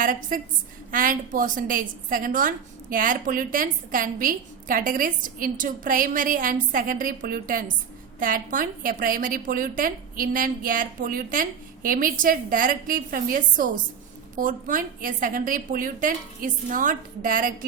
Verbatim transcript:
characteristics and percentage. Second one, air pollutants can be categorized into primary and secondary pollutants. Third point, a primary pollutant in an air pollutant emitted directly from a source. Fourth point, a secondary pollutant is not directly